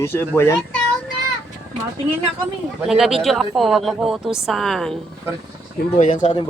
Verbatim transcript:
Yung sa buhay yan? Matingin nga kami. Nag-video ako, wag mo po utusan. Yung buhay yan sa atin.